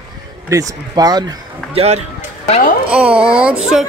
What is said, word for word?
This barnyard. Oh, I'm so